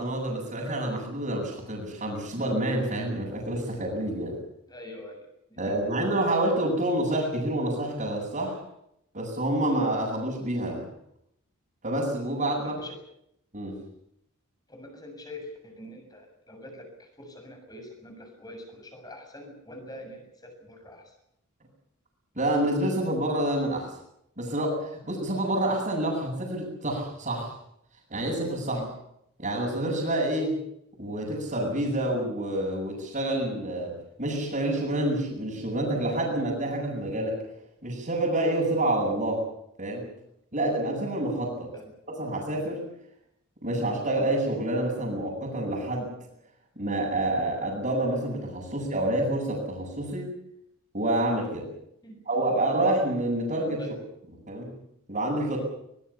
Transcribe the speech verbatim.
نقطة بس في الآخر أنا محدود، أنا مش خاطر مش مش سوبر مان فاهم، في الآخر لسه خريج يعني. ايوه ايوه. آه، مع إن أنا حاولت قلت لهم نصايح كتير ونصايح كانت صح، بس هم ما أخدوش بيها يعني. فبس طب وبعد انت ما. شايف مم. طب مثلا انت شايف ان انت لو جات لك فرصه هنا كويسه بمبلغ كويس كل شهر احسن، ولا ان انت تسافر بره احسن؟ لا أنا بالنسبة لي سفر بره دايما أحسن. بس لو بص، سفر بره أحسن لو هتسافر صح صح. يعني إيه سافر صح؟ يعني ما تسافرش بقى إيه وتكسر فيزا و... وتشتغل، مش تشتغل شغلانة مش مش شغلانتك لحد ما تلاقي حاجة في مجالك. مش تسافر بقى إيه وسيبها على الله فاهم؟ لا تبقى مسافر مخطط. ايوه مثلا هسافر مش هشتغل اي شغلانه مثلا مؤقتا لحد ما أ- أ- اتدرب مثلا في تخصصي او الاقي فرصه في تخصصي واعمل كده، او ابقى رايح من- متارجت شغل فاهم، يبقى عندي خطه.